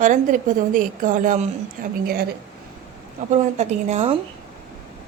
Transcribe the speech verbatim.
மறந்திருப்பது வந்து எக்காலம் அப்படிங்கிறாரு. அப்புறம் வந்து பார்த்திங்கன்னா